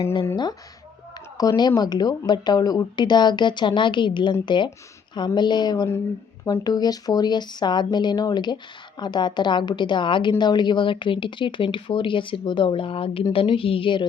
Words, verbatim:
ಅಣ್ಣನ ಕೊನೆ ಮಗಳು. ಬಟ್ ಅವಳು ಹುಟ್ಟಿದಾಗ ಚೆನ್ನಾಗೇ ಇದ್ಲಂತೆ. ಆಮೇಲೆ ಒಂದು one two years four years ಆದಮೇಲೇನೋ ಅವಳಿಗೆ ಅದು ಆ ಥರ ಆಗ್ಬಿಟ್ಟಿದೆ. ಆಗಿಂದ ಅವಳಿಗೆ ಇವಾಗ twenty three twenty four years ಇರ್ಬೋದು. ಅವಳು ಆಗಿಂದನೂ ಹೀಗೆ ಇರೋದು.